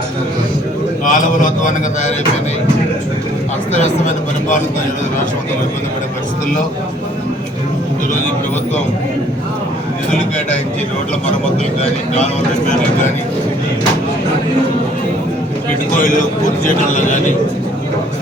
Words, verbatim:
కాలువలు అధ్వానంగా తయారైపోయినాయి. అస్తవ్యస్తమైన పరిపాలనతో ఈరోజు రాష్ట్రంతో ఇబ్బంది పడే పరిస్థితుల్లో ఈరోజు ఈ ప్రభుత్వం నిధులు కేటాయించి రోడ్ల మరమ్మతులు కానీ కాలువల రిపేర్లు కానీ ఇటుకోయిలు పూర్తి చేయడంలో కానీ